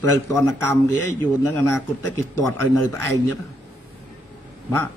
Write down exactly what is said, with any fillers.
rồi toàn là cầm cái dù nó là cột tới cái toàn ở nơi tại anh nhất đó